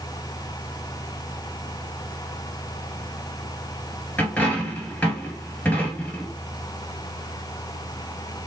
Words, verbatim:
(no speech)